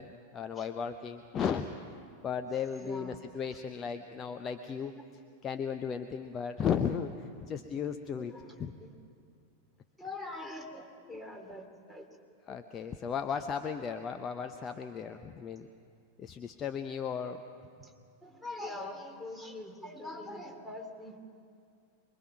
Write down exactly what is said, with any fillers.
uh, while walking, but they will be in a situation like, you know, like you can't even do anything but just used to it. Yeah, that's right. Okay, so what, what's happening there? What, what, what's happening there? I mean, is she disturbing you or? Yeah, of course, she is disturbing me because the